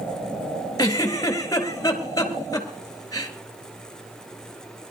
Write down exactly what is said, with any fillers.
(no speech)